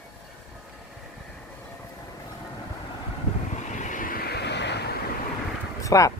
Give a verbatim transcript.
ครับ